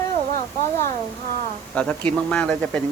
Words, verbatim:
หนูหมักฝรั่งค่ะแต่ถ้ากินมากๆแล้วจะเป็น